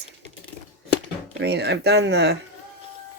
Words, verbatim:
I mean, I've done the